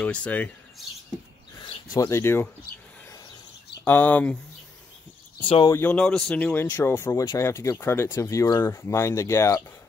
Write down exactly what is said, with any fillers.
really say. It's what they do. Um, so you'll notice the new intro, for which I have to give credit to viewer Mind the Gap.